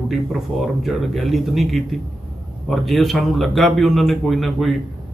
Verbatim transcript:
duty perform च अणगहली तो नहीं की, और जे सानू लगा भी उन्होंने कोई ना कोई